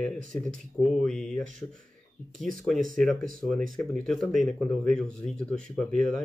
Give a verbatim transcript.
é, se identificou e, achou, e quis conhecer a pessoa, né? Isso que é bonito. Eu também, né? Quando eu vejo os vídeos do Chico Abelha lá,